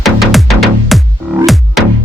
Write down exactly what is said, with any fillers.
(no speech)